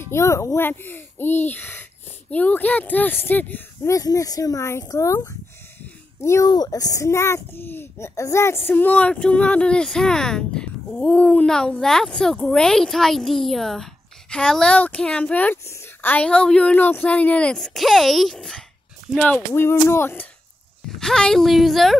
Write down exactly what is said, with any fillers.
you when you, you get tested with Mister Michael, you snap that's more to out of his hand. Oh, now that's a great idea. Hello, campers. I hope you were not planning an escape. No, we were not. Hi, loser.